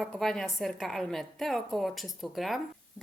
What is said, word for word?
Opakowania serka Almette około trzysta gramów.